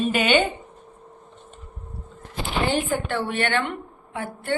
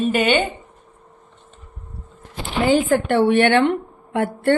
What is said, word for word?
ரெண்டு. மேல் சட்டை உயரம் பத்து.